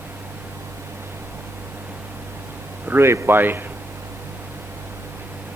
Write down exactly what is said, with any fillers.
เรื่อยไป